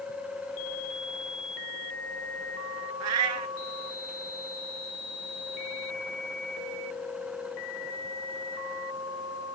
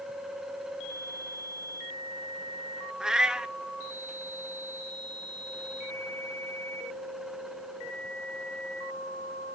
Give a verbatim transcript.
(no speech)